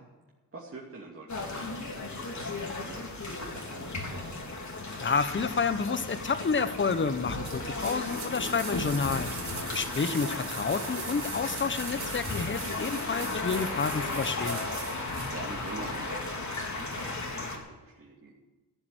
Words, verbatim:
Was hilft denn in solchen Ja, viele feiern bewusst Etappenerfolge, machen kurze Pausen oder schreiben ein Journal. Gespräche mit Vertrauten und Austausch in Netzwerken helfen ebenfalls, schwierige Phasen zu überstehen.